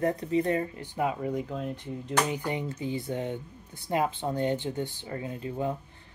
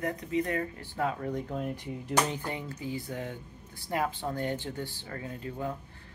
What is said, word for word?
that to be there. It's not really going to do anything. These uh, the snaps on the edge of this are going to do well.